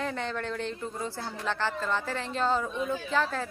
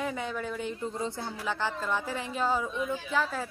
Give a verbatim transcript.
नए बड़े बड़े यूट्यूबरों से हम मुलाकात करवाते रहेंगे और वो लोग क्या कहते